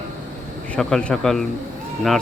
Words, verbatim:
সকাল সকাল নার্স